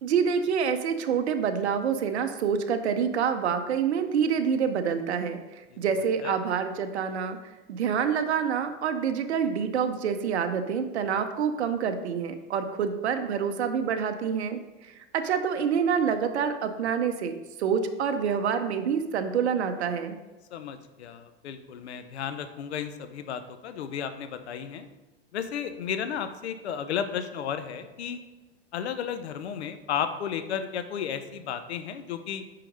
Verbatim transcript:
जी देखिए, ऐसे छोटे बदलावों से ना सोच का तरीका वाकई में धीरे धीरे बदलता है। ऐसा जैसे है? आभार जताना, ध्यान लगाना और डिजिटल डिटॉक्स जैसी आदतें तनाव को कम करती हैं और खुद पर भरोसा भी बढ़ाती हैं। अच्छा, तो इन्हें ना लगातार अपनाने से सोच और व्यवहार में भी संतुलन आता है। समझ गया। बिल्कुल, मैं ध्यान रखूँगा इन सभी बातों का जो भी आपने बताई हैं। वैसे मेरा ना आपसे एक अगला प्रश्न और है कि अलग-अलग धर्मों में पाप को लेकर क्या कोई ऐसी बातें हैं जो कि